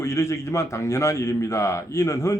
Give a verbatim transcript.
이루어지기만 당연한 일입니다. 이는 헌